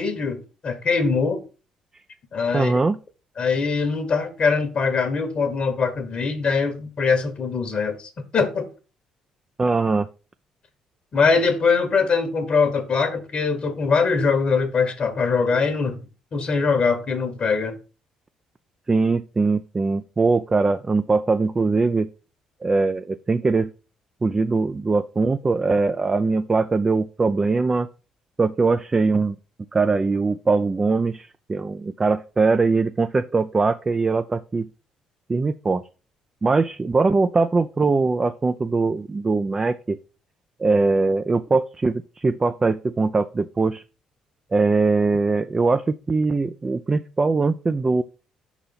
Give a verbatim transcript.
vídeo, tá, queimou, aí, Aham. aí eu não tava querendo pagar mil conto numa placa de vídeo, daí eu comprei essa por duzentos. Aham. Mas depois eu pretendo comprar outra placa, porque eu tô com vários jogos ali para estar para jogar e não tô sem jogar porque não pega. Sim, sim, sim. Pô, cara, ano passado, inclusive, é, é, sem querer fugir do, do assunto, é, a minha placa deu problema, só que eu achei um, um cara aí, o Paulo Gomes, que é um, um cara fera, e ele consertou a placa e ela tá aqui firme e forte. Mas bora voltar pro, pro assunto do, do Mac. É, eu posso te, te passar esse contato depois. É, eu acho que o principal lance do